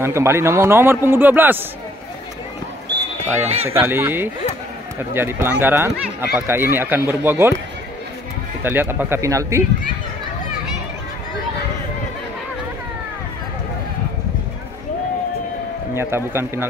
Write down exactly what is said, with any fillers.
Kembali nomor nomor punggung dua belas. Sayang sekali terjadi pelanggaran. Apakah ini akan berbuah gol? Kita lihat apakah penalti. Ternyata bukan penalti.